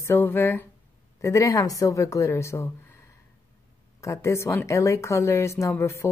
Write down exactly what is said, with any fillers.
silver. They didn't have silver glitter, so got this one, L A Colors number four.